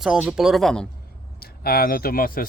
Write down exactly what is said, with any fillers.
całą wypolerowaną. A, no to mocno